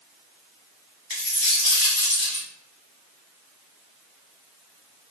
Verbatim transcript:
(no speech)